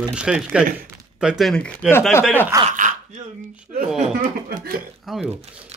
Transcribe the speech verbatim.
Scheefs, kijk. Titanic. Ja, Titanic. Oh. Hou joh.